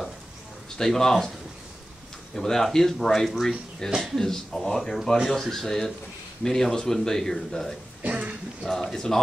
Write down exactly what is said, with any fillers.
Stephen Austin. And without his bravery, as, as a lot, everybody else has said, many of us wouldn't be here today. Uh, it's an